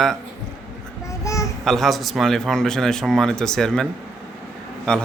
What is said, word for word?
আলহাজ উসমান আলী ফাউন্ডেশনের সম্মানিত চেয়ারম্যান